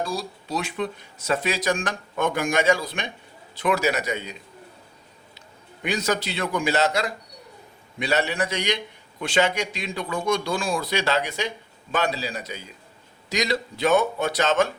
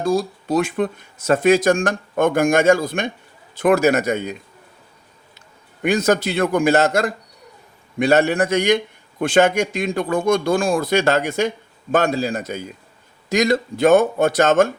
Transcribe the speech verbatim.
दूध, पुष्प, सफ़ेद चंदन और गंगाजल उसमें छोड़ देना चाहिए। इन सब चीज़ों को मिलाकर मिला लेना चाहिए। कुशा के तीन टुकड़ों को दोनों ओर से धागे से बांध लेना चाहिए। तिल, जौ और चावल